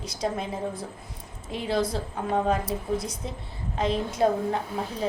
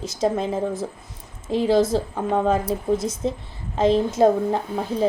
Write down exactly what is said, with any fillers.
ఇష్టమైన రోజు. ఈరోజు అమ్మవారిని పూజిస్తే ఆ ఇంట్లో ఉన్న మహిళ